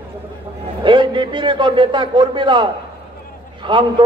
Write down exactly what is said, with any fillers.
এই নিপীড়িত নেতা কর্মীরা শান্ত